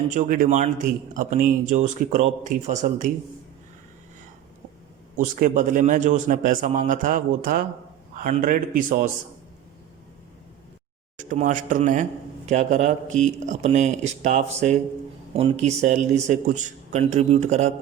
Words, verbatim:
बेंचों की डिमांड थी, अपनी जो उसकी क्रॉप थी, फसल थी, उसके बदले में जो उसने पैसा मांगा था वो था हंड्रेड पीसॉस। पोस्ट मास्टर ने क्या करा कि अपने स्टाफ से उनकी सैलरी से कुछ कंट्रीब्यूट करा,